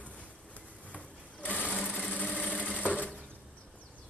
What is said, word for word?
(no speech)